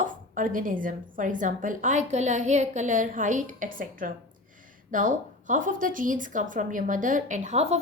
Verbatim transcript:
of organism. For example, eye color, hair color, height, et cetera. Now, half of the genes come from your mother and half of